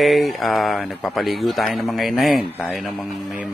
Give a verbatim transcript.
Okay, uh, nagpapaligo tayo ng mga inahin. Tayo namang may